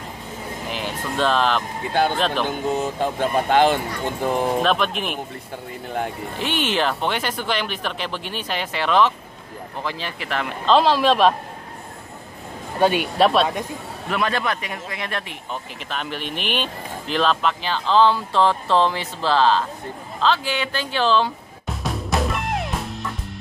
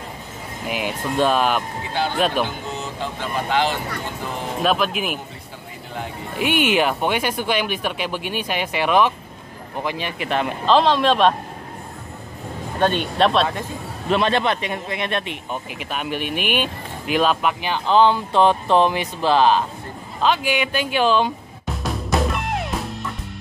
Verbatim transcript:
Nih, sedap. Kita harus lihat menunggu dong. Berapa tahun untuk dapat gini. Blister ini lagi. Iya, pokoknya saya suka yang blister kayak begini, saya serok. Iya. Pokoknya kita ambil. Oh, mau ambil apa? Tadi dapat. Ada sih. Belum ada, Pak, yang pengen jati. Oke, kita ambil ini di lapaknya Om Toto Misbah. Oke, thank you, Om.